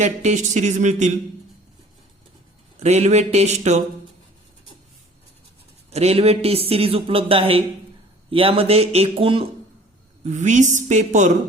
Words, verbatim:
Taste series मिळतील, railway taste railway taste series उपलब्ध आहे. यामध्ये एकूण वीस पेपर